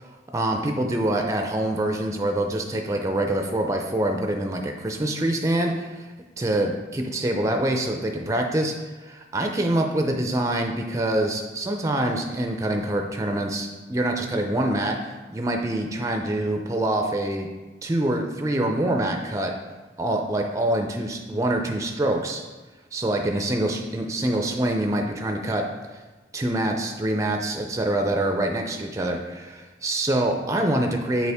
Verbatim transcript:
Um, people do uh, at-home versions where they'll just take like a regular four by four and put it in like a Christmas tree stand to keep it stable that way so that they can practice. I came up with a design because sometimes in cutting tournaments, you're not just cutting one mat, you might be trying to pull off a two or three or more mat cut, all like all in two, one or two strokes. So like in a single in single swing, you might be trying to cut two mats, three mats, et cetera, that are right next to each other. So I wanted to create